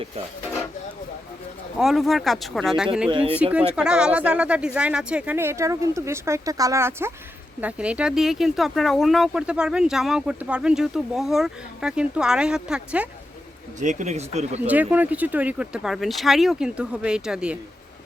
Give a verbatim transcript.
All over কাজ করা, দেখেন এটা সিকোয়েন্স করা, আলাদা আলাদা ডিজাইন আছে এখানে। এটারও কিন্তু বেশ কয়েকটা কালার আছে, দেখেন এটা দিয়ে কিন্তু আপনারা ওড়নাও করতে পারবেন, জামাও করতে পারবেন, যেহেতু বহরটা কিন্তু আড়াই হাত থাকছে, যে কোনো কিছু তৈরি করতে যে কোনো কিছু তৈরি করতে পারবেন। শাড়িও কিন্তু হবে এটা দিয়ে।